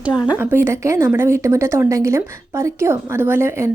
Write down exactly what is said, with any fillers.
ാണ്. അപ്പോൾ ഇതൊക്കെ നമ്മുടെ വീട്ടുമുറ്റത്തുണ്ടെങ്കിലും പറിക്കുകയോ അതുപോലെ